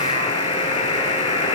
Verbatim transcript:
(no speech)